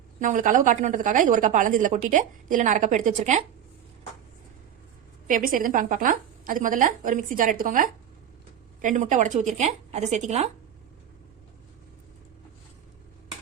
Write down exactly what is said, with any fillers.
நான் உங்களுக்கு அளவு காட்டணுன்றதுக்காக இது ஒரு கப் அளந்து இதில் கொட்டிட்டு இதில் நான் அரை கப் எடுத்து வச்சிருக்கேன். இப்போ எப்படி செய்யறதுன்னு பாங்க பார்க்கலாம். அதுக்கு முதல்ல ஒரு மிக்சி ஜார் எடுத்துக்கோங்க. ரெண்டு முட்டை உடச்சி ஊற்றிருக்கேன், அதை சேர்த்திக்கலாம்.